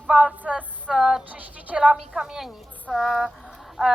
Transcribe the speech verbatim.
w walce z czyścicielami kamienic.